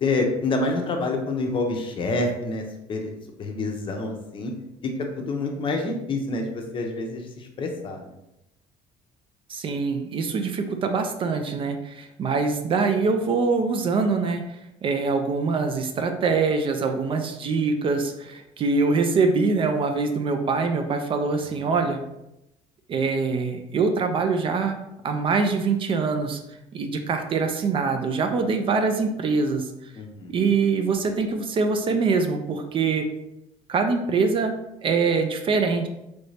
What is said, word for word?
É, ainda mais no trabalho quando envolve chefe, né, super supervisão, assim, fica tudo muito mais difícil, né, de você às vezes se expressar, né. Sim, isso dificulta bastante, né. Mas daí eu vou usando, né, eh, algumas estratégias, algumas dicas que eu recebi, né, uma vez do meu pai. Meu pai falou assim: "Olha, eh, eu trabalho já há mais de vinte anos e de carteira assinada, eu já rodei várias empresas, Uhum. e você tem que ser você mesmo, porque cada empresa é diferente.